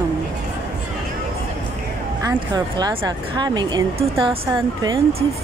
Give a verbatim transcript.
Antwerp Plaza coming in two thousand twenty-four.